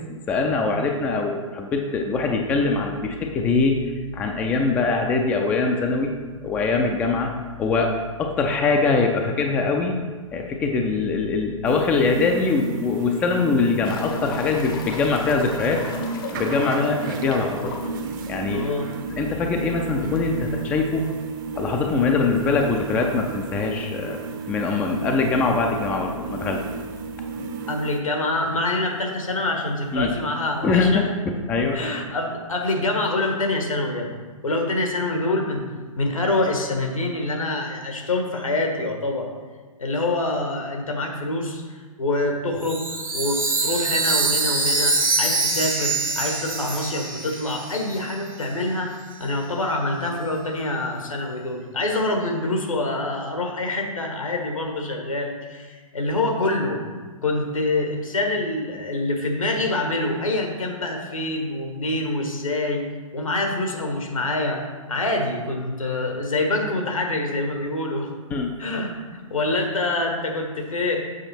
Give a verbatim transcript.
سالنا او عرفنا او حبيت الواحد يتكلم عن بيفتكر ايه عن ايام بقى اعدادي او ايام ثانوي وايام الجامعه، هو اكتر حاجه هيبقى فاكرها قوي فكره ال- ال- ال- اواخر الاعدادي و- والثانوي والجامعه، اكتر حاجات بتجمع فيها ذكريات، بتجمع فيها فيها لحظات. يعني انت فاكر ايه مثلا تكون انت شايفه لحظات مميزه بالنسبه لك وذكريات ما بتنساهاش من من قبل الجامعه وبعد الجامعه برضه ما دخلت؟ قبل الجامعة، مع إني أنا في ثالثة ثانوي عشان ذكرياتي امم معاها وحشة. ايوه. قبل قبل الجامعة أولى وتانية ثانوي ده، أولى وتانية ثانوي دول من من أروع السنتين اللي أنا عشتهم في حياتي يعتبر. اللي هو أنت معاك فلوس وبتخرج وبتروح هنا وهنا وهنا، عايز تسافر، عايز تطلع مصيف بتطلع، أي حاجة بتعملها أنا يعتبر عملتها في أولى وتانية ثانوي دول. عايز أهرب من الدروس وأروح أي حتة عادي برضه شغال، اللي هو كله كنت انسان ال- اللي في دماغي بعمله ايا كان بقى فين ومنين وازاي، ومعايا فلوس او مش معايا عادي، كنت زي بنك متحرك زي ما بيقولوا. مم. ولا انت انت كنت فين؟